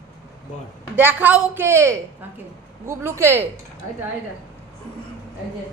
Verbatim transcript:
দেখাও কে গুবলুকে